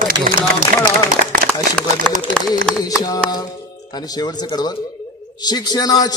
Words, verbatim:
गेला फळा अशी बदलत गेली शाळा. आणि शेवटचं कडवं शिक्षणाची